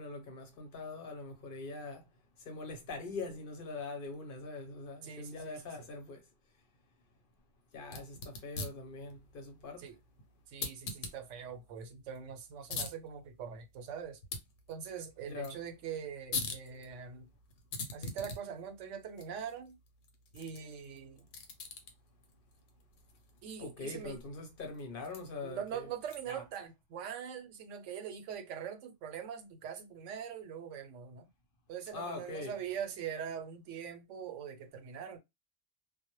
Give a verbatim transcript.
lo que me has contado, a lo mejor ella se molestaría si no se la da de una, ¿sabes? O sea, sí, si sí, ya sí, deja sí, de sí. hacer, pues, ya, eso está feo también, de su parte. Sí, sí, sí, sí está feo, pues, entonces no, no se me hace como que correcto, ¿sabes? Entonces, el claro. hecho de que, eh, así está la cosa, ¿no? Entonces ya terminaron, y... Y, ok, y pero me... entonces terminaron, o sea... No, no, que... no terminaron ah. tal cual, sino que ella le dijo de que arregla tus problemas en tu casa primero y luego vemos, ¿no? Entonces ah, okay. no sabía si era un tiempo o de que terminaron.